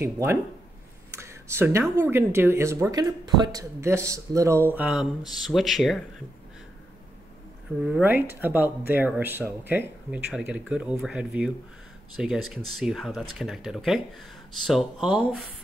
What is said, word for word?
one. So now what we're going to do is we're going to put this little um, switch here right about there or so, okay? I'm going to try to get a good overhead view so you guys can see how that's connected, okay? So all